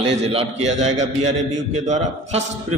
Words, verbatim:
College allot किया जाएगा B R A B you के द्वारा। फर्स्ट